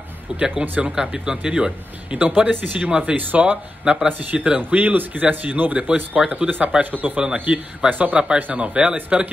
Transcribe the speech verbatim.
o que aconteceu no capítulo anterior. Então pode assistir de uma vez só, dá para assistir tranquilo. Se quiser assistir de novo, depois corta toda essa parte que eu tô falando aqui, vai só para a parte da novela. Espero que